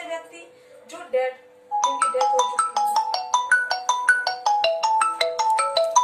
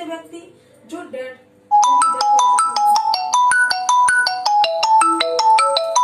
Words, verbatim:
व्यक्ति जो dead death हो चुकी है।